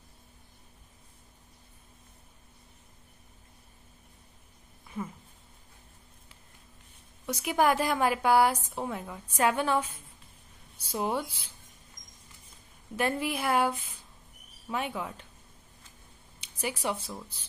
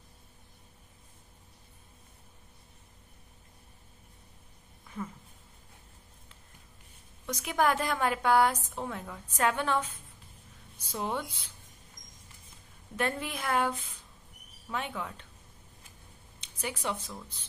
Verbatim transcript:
उसके बाद है हमारे पास oh my God seven of swords. Then we have, my god, six of swords.